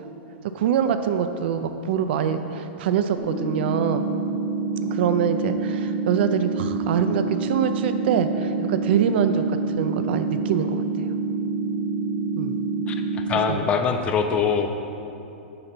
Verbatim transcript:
그래서 공연 같은 것도 막 보러 많이 다녔었거든요. 그러면 이제 여자들이 막 아름답게 춤을 출 때 약간 대리만족 같은 걸 많이 느끼는 것 같아요. 음. 약간 말만 들어도